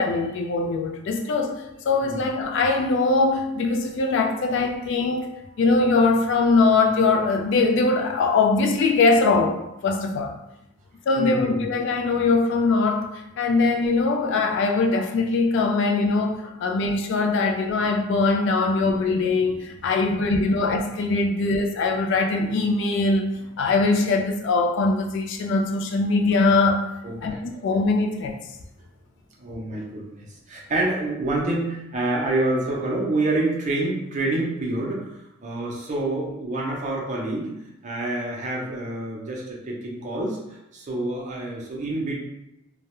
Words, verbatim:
I mean, we won't be able to disclose. So it's like I know because of your accent, I think you know you're from North. You're uh, they they would obviously guess wrong first of all. So they would be like, I know you're from North, and then you know I, I will definitely come and you know uh, make sure that you know I burn down your building. I will you know escalate this. I will write an email. I will share this uh, conversation on social media. I mean, so many threats. Oh my goodness. And one thing uh, I also follow, we are in training training period. Uh, so one of our colleague uh, have uh, just taking calls. So uh, so in bit